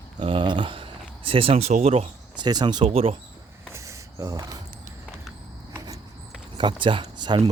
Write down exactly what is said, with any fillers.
어, 세상 속으로 세상 속으로 어, 각자 삶을